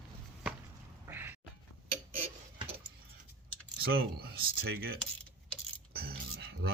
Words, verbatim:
So let's take it and run.